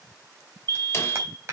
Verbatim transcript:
(no speech)